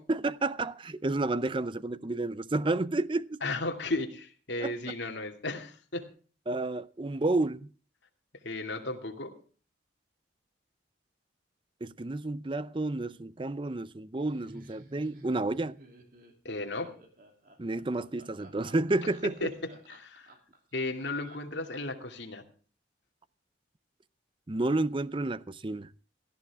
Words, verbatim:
Es una bandeja donde se pone comida en restaurantes. Ah, ok. Eh, sí, no, no es. Ah, un bowl. Eh, no, tampoco. Es que no es un plato, no es un cambro, no es un bowl, no es un sartén. Una olla. Eh, no. Necesito más pistas entonces. Eh, no lo encuentras en la cocina. No lo encuentro en la cocina.